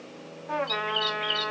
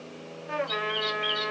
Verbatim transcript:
(no speech)